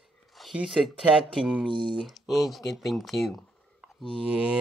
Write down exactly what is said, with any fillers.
He's attacking me. He's getting too. Yeah.